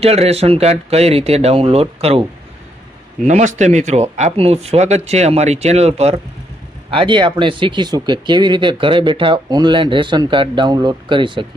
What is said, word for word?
Digital ration card कई रीते download करવું। नमस्ते मित्रों, आपનું સ્વાગત છે અમારી ચેનલ પર। આજે આપણે શીખીશું કે કેવી રીતે ઘરે બેઠા ઓનલાઈન રેશન કાર્ડ ડાઉનલોડ કરી શકીએ।